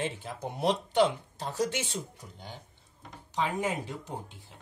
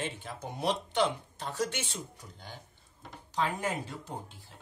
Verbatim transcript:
இருக்கு. அப்போ மொத்தம் தகுதி சுற்றுல பன்னெண்டு போட்டிகள்.